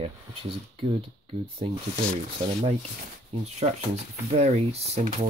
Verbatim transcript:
which is a good, good thing to do. So they make the instructions very simple.